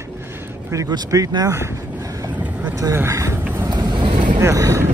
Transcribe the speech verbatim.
pretty good speed now. But uh, yeah.